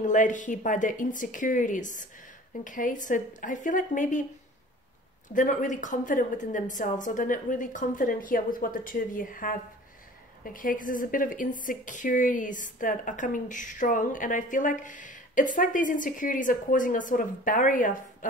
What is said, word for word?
led here by their insecurities. Okay, so I feel like maybe they're not really confident within themselves, or they're not really confident here with what the two of you have. Okay, because there's a bit of insecurities that are coming strong, and I feel like it's like these insecurities are causing a sort of barrier